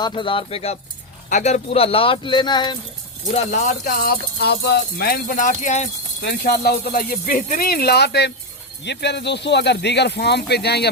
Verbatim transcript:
आठ हजार रुपए का। अगर पूरा लाट लेना है, पूरा लाट का आप आप मैन बना के आए तो इंशाअल्लाह ताला ये बेहतरीन लाट है। ये प्यारे दोस्तों अगर दीगर फार्म पे जाएं या